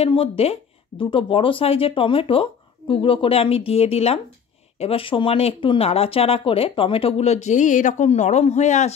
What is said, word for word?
এর মধ্যে দুটো বড় সাইজের টমেটো টুকরো করে আমি দিয়ে দিলাম। এবার সমানে একটু নাড়াচাড়া করে টমেটোগুলো যেই এরকম নরম হয়ে আসবে